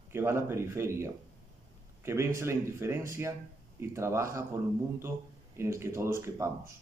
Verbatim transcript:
que va a la periferia, que vence la indiferencia y trabaja por un mundo en el que todos quepamos.